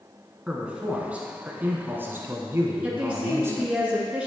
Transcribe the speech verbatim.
Her reforms, her impulses toward beauty, Yet are there all seems to be, mainstream. as official